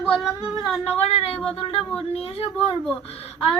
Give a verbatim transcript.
বললাম তুমি রান্নাঘরের এই বোতলটা নিয়ে এসে ভরবো, আর